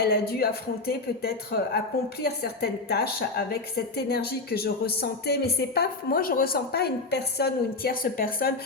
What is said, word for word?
Elle a dû affronter, peut-être euh, accomplir certaines tâches avec cette énergie que je ressentais, mais c'est pas, moi je ressens pas une personne ou une tierce personne